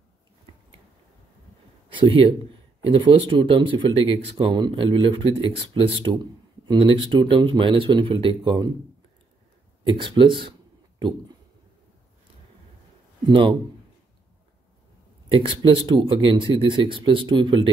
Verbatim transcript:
So here in the first two terms, if I'll take x common, I'll be left with x plus two. In the next two terms, minus one, if I'll take common, x plus two. Now x plus two, again see this x plus two, if I'll take